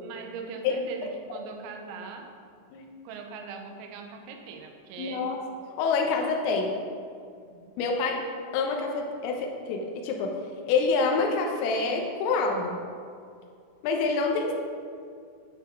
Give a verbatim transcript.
Mas eu tenho certeza que quando eu casar, quando eu casar, eu vou pegar uma cafeteira, porque... Nossa. Ou lá em casa tem. Meu pai ama cafeteira. E, tipo, ele ama café com álcool. Mas ele não tem